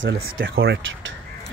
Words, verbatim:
well as decorated.